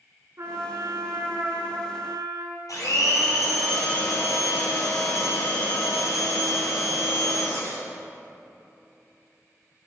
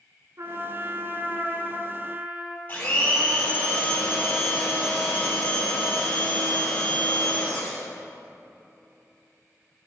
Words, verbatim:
(no speech)